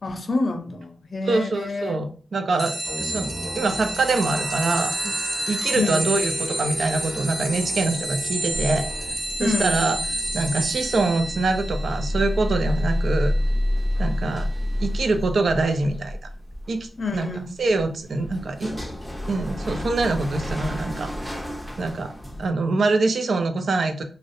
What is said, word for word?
あ、そうなんだ。へそうそうえ。そう。なんか、その、今作家でもあるから、生きるとはどういうことかみたいなことをなんか エヌエイチケー の人が聞いてて、そうん。したら、なんか子孫をつなぐとか、そういうことではなく、なんか、生きることが大事みたいな。生き、うん。うなんか、ん。生をつ、なんか、い、うん、そ、そんなようなこと言ってたのが、なんか、なんか、あの、まるで子孫を残さないと